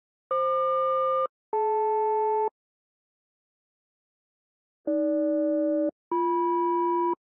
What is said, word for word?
(no speech)